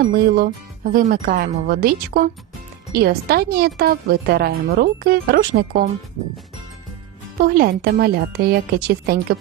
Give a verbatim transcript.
мило. Вимикаємо водичку і останній етап – витираємо руки рушником. Погляньте, малята, яке чистеньке